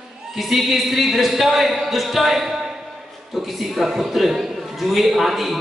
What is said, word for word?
किसी की स्त्री दुष्ट है दुष्ट है तो किसी का पुत्र जुए आदि